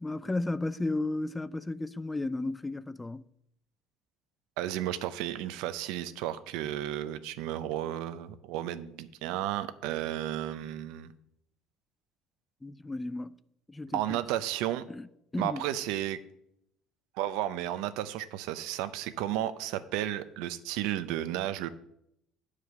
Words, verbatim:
Bon, après, là, ça va passer au- ça va passer aux questions moyennes, hein, donc fais gaffe à toi, hein. Vas-y, moi je t'en fais une facile histoire que tu me re- remettes bien. Euh, Dis-moi, dis-moi. Je En t'écoute. natation, mais après c'est, on va voir, mais en natation je pense que c'est assez simple. C'est comment s'appelle le style de nage le